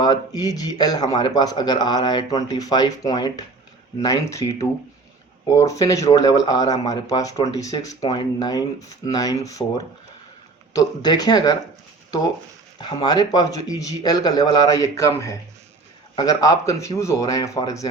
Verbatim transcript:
बाद ई G L हमारे पास अगर आ रहा है twenty five point nine three to और फिनिश रोड लेवल आ रहा है हमारे पास twenty six point nine nine four, तो देखें अगर तो हमारे पास जो ई जी एल का लेवल आ रहा है ये कम है। अगर आप कंफ्यूज हो रहे हैं फॉर एग्जांपल